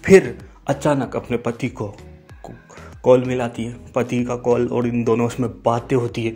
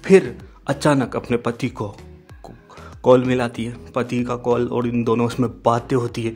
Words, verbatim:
फिर अचानक अपने पति को कॉल मिलाती है, पति का कॉल, और इन दोनों में बातें होती है